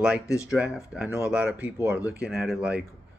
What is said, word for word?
like this draft. I know a lot of people are looking at it like,